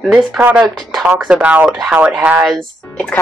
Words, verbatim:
This product talks about how it has, it's kind